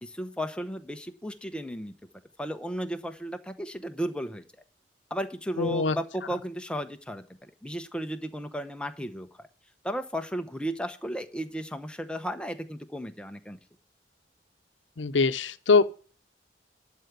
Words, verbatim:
কিছু ফসল হ বেশি পুষ্টি টেনে নিতে পারে। ফলে অন্য যে ফসলটা থাকে সেটা দুর্বল হয়ে যায়। আবার কিছু ও রোগ বা আচ্ছা। পোকাও কিন্তু সহজে ছড়াতে পারে। বিশেষ করে যদি কোনো কারণে মাটির রোগ হয়। তবে ফসল ঘুরিয়ে চাষ করলে এই যে সমস্যাটা হয় না এটা কিন্তু কমে যায় অনেকাংশে। বেশ তো